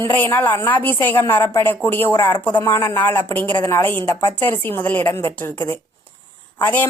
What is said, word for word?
இன்றைய நாள் அன்னாபிஷேகம் நடைபெறக்கூடிய ஒரு அற்புதமான நாள் அப்படிங்கிறதுனால இந்த பச்சரிசி முதலிடம் பெற்றிருக்குது. அதே